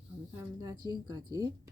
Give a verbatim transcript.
감사합니다. 지금까지